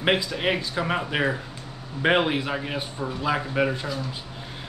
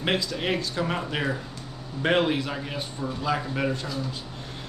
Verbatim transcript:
makes the eggs come out their bellies, I guess, for lack of better terms.